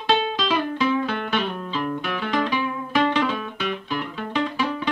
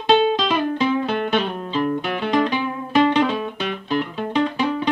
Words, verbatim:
(no speech)